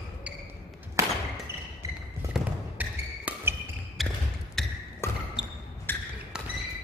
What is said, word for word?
(no speech)